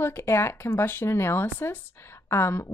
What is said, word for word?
Look at combustion analysis. Um,